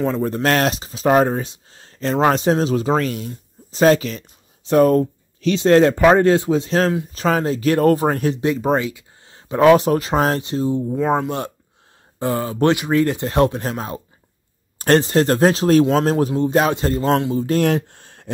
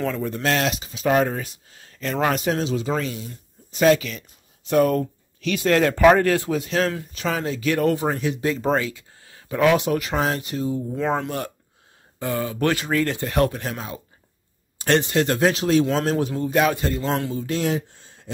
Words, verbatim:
want to wear the mask for starters. And Ron Simmons was green second. So he said that part of this was him trying to get over in his big break, but also trying to warm up uh, Butch Reed into helping him out. And since eventually Woman was moved out, Teddy Long moved in.